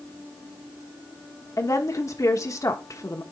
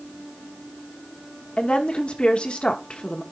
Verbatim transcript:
And then the conspiracy stopped for the moment.